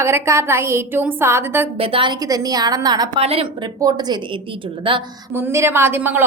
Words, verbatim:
പകരക്കാരനായി ഏറ്റവും സാധ്യത ബദാനിക്ക് തന്നെയാണെന്നാണ് പലരും റിപ്പോർട്ട് ചെയ്ത് എത്തിയിട്ടുള്ളത്. മുൻനിര മാധ്യമങ്ങൾ